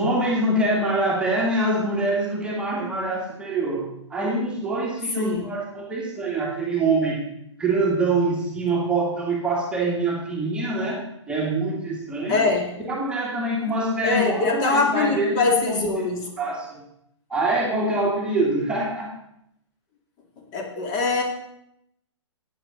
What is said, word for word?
homens não querem malhar a perna e as mulheres não querem malhar a superior. Aí os dois ficam no corte potencial, aquele homem grandão em cima, fortão e com as perninhas fininhas, né? É muito estranho. É. E a mulher também com umas pernas. É, eu tava apelido para esses homens. Ah, é? Qual que é o apelido? é. é...